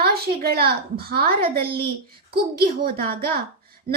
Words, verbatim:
ಆಶೆಗಳ ಭಾರದಲ್ಲಿ ಕುಗ್ಗಿ ಹೋದಾಗ